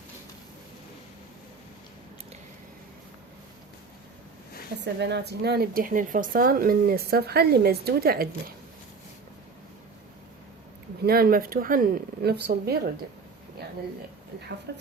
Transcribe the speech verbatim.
هسه بنات هنا نبدي احنا الفصال من الصفحة اللي مسدودة عندنا، وهنا المفتوحة نفصل بيه الردم، يعني الحفرة